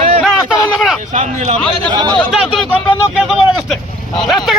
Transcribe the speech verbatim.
না আসতে বলবে না, তুমি কমপ্লেন দাও, কেন তোমার কাছে